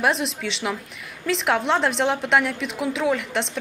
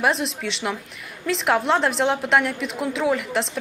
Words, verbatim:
безуспішно. Міська влада взяла питання під контроль та